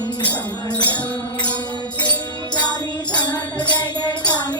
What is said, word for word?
Swami Samarth जय जय स्वामी